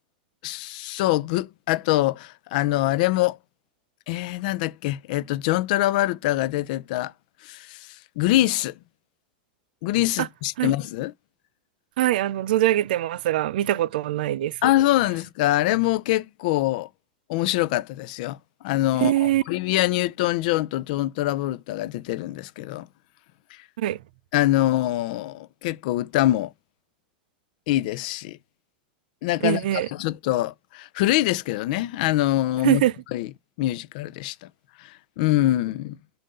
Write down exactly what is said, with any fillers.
そう、ぐ、あと、あの、あれも、えー、なんだっけ、えっと、ジョン・トラバルタが出てた、グリース。グリースっあ、て知ってはい。ます？はい、あの、存じ上げてますが、見たことはないです。あ、そうなんですか。あれも結構面白かったですよ。あの、へえ、オリビア・ニュートン・ジョンとジョン・トラボルタが出てるんですけど、はい。あの、結構歌もいいですし、なえかなかちょっえ、と古いですけどね、あの、面白いミュージカルでした。うん。